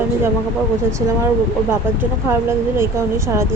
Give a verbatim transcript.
আমি জামা কাপড় গোছাচ্ছিলাম আর ওর বাবার জন্য খারাপ লাগছিলো, এই কারণে সারাদিন